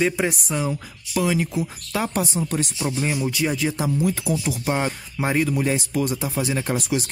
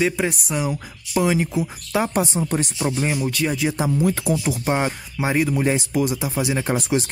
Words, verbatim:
depressão, pânico, tá passando por esse problema, o dia a dia tá muito conturbado, marido, mulher, esposa tá fazendo aquelas coisas que